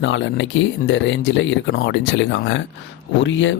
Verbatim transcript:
நாளன்னைக்கு இந்த ரேஞ்சில் இருக்கணும் அப்படின்னு சொல்லியிருக்காங்க. உரிய